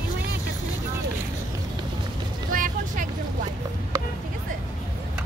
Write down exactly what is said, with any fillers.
তো এখন সে একজন ওয়াইফ, ঠিক আছে?